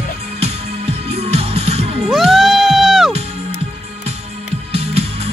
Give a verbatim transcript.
Woo!